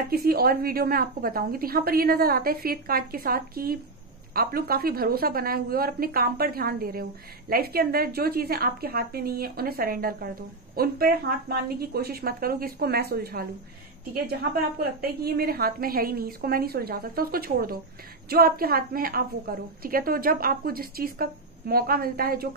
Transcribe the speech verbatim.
किसी और वीडियो में आपको बताऊंगी। तो यहाँ पर ये नजर आता है फेथ कार्ड के साथ कि आप लोग काफी भरोसा बनाए हुए हो और अपने काम पर ध्यान दे रहे हो। लाइफ के अंदर जो चीजें आपके हाथ में नहीं है उन्हें सरेंडर कर दो, उन पर हाथ मारने की कोशिश मत करो कि इसको मैं सुलझा लूं, ठीक है। जहां पर आपको लगता है कि ये मेरे हाथ में है ही नहीं, इसको मैं नहीं सुलझा सकता, उसको छोड़ दो। जो आपके हाथ में है आप वो करो, ठीक है। तो जब आपको जिस चीज का मौका मिलता है, जो